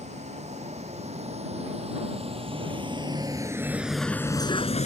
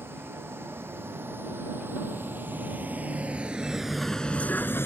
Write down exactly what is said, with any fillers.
(no speech)